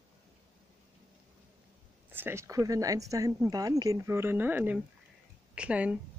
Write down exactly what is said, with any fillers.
Das wäre echt cool, wenn eins da hinten baden gehen würde, ne? In dem kleinen